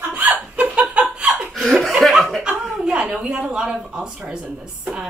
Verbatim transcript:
Oh yeah, no, we had a lot of all-stars in this. Um,